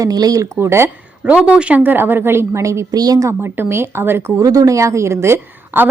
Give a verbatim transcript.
நிலையில் கூட ரோபோ சங்கர் அவர்களின் மனைவி பிரியங்கா மட்டுமே அவருக்கு உறுதுணையாக இருந்து